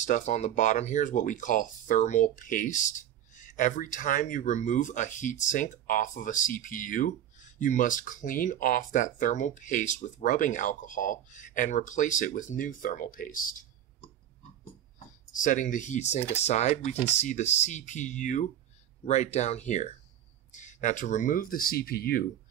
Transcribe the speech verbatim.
stuff on the bottom here is what we call thermal paste. Every time you remove a heatsink off of a C P U, you must clean off that thermal paste with rubbing alcohol and replace it with new thermal paste. Setting the heatsink aside, we can see the C P U right down here. Now to remove the C P U,